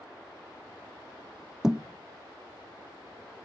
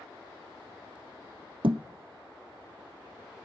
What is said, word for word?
(no speech)